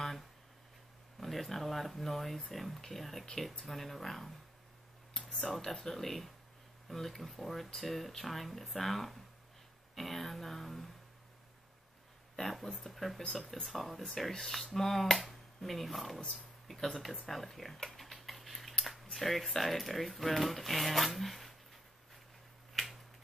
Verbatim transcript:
on when there's not a lot of noise and chaotic kids running around. So definitely I'm looking forward to trying this out. And um, that was the purpose of this haul. This very small mini haul was because of this palette here. I was very excited, very thrilled, and